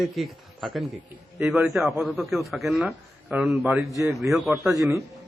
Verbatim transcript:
থাকেন কি? এই বাড়িতে আপাতত কেউ থাকেন না, কারণ বাড়ির যে গৃহকর্তা যিনি